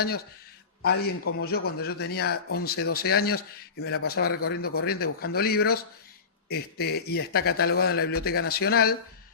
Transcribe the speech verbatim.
años, alguien como yo, cuando yo tenía once, doce años y me la pasaba recorriendo Corrientes buscando libros, este, y está catalogado en la Biblioteca Nacional,